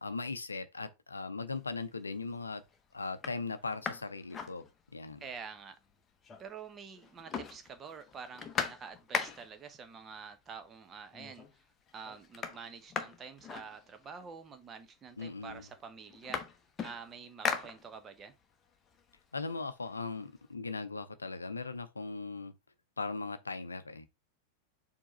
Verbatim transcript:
uh, maiset at uh, magampanan ko din yung mga uh, time na para sa sarili ko. Yan. Kaya nga. Pero may mga tips ka ba or parang pinaka-advice talaga sa mga taong uh, ayan, uh, mag-manage ng time sa trabaho, mag-manage ng time mm-hmm. para sa pamilya? Uh, may makakwento ka ba dyan? Alam mo ako, ang ginagawa ko talaga, meron akong parang mga timer eh.